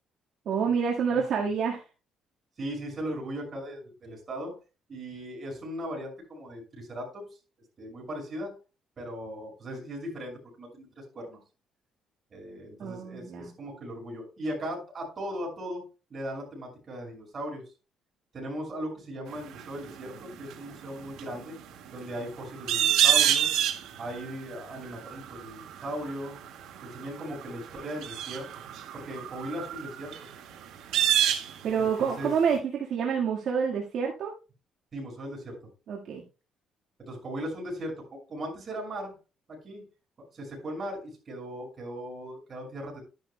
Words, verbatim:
Oh, mira, eso no lo sabía. Sí, sí, es el orgullo acá de- del estado y es una variante como de Triceratops, este, muy parecida, pero pues es, sí es diferente porque no tiene tres cuernos. Eh, entonces Oh, es, es ya. como que el orgullo. Y acá a todo, a todo le dan la temática de dinosaurios. Tenemos algo que se llama el Museo del Desierto, que es un museo muy grande donde hay fósiles de dinosaurios, hay animatrónicos de dinosaurio, te enseñan como que la historia del desierto, porque Coahuila es un desierto. Pero, ¿cómo, cómo Entonces, me dijiste que se llama el Museo del Desierto? sí, Museo del Desierto. Ok. Entonces, Coahuila es un desierto. Como antes era mar, aquí se secó el mar y quedó, quedó, quedó tierra